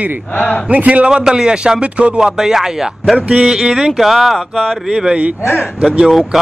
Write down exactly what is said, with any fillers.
ninkii laba dal yeeshaan midkood waa dayacaya dalkii idinka qarribay dad yow